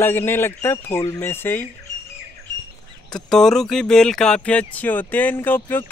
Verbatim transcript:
लगने लगता है फूल में से ही। तो तोरू की बेल काफ़ी अच्छी होती है, इनका उपयोग